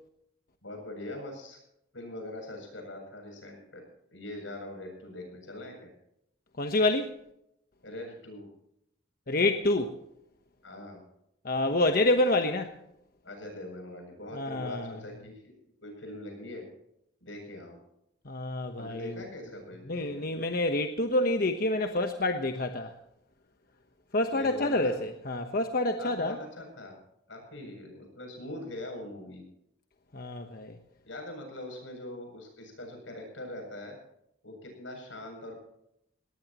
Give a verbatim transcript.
बहुत बढ़िया। बस फिल्म वगैरह सर्च कर रहा था रिसेंट पे। ये जा रहा हूँ रेड टू देखने, चलना है क्या? कौन सी वाली? Red to. Red to? हाँ, वो अजय देवगन वाली ना? अजय देवगन वाली। बहुत दिन बाद सोचा कि कोई फिल्म लगी है देखे आओ। हाँ भाई, देखा क्या इसका कोई? नहीं नहीं, मैंने रेड टू तो नहीं देखी है, मैंने फर्स्ट पार्ट देखा था। फर्स्ट पार्ट अच्छा था वैसे। हाँ, फर्स्ट पार्ट अच्छा था, अच्छा था काफी, मतलब स्मूथ गया वो मूवी। हाँ भाई। याद है मतलब उसमें जो उस इसका जो कैरेक्टर रहता है वो कितना शांत और